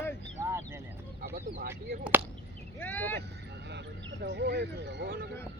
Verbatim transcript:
આ બધું માટી એ કોણ?